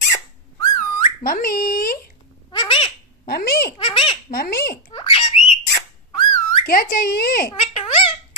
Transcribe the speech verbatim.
Mummy mummy mummy क्या चाहिए?